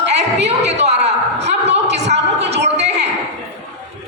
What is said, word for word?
F P O के द्वारा हम लोग किसानों को जोड़ते हैं